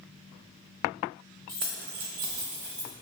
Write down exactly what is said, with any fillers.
(no speech)